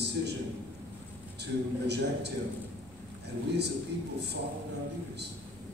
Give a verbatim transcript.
decision to reject him. And we as a people followed our leaders.